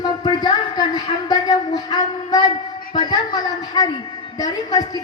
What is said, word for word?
memperjalankan hambanya Muhammad pada malam hari dari masjid